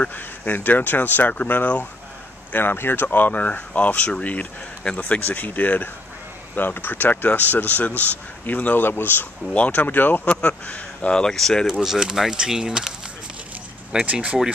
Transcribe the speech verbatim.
in downtown Sacramento, and I'm here to honor Officer Reed and the things that he did uh, to protect us citizens, even though that was a long time ago. uh, like I said, it was in nineteen forty-four.